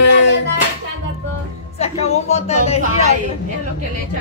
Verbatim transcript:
Se acabó un bote de lejía. Es lo que le echan.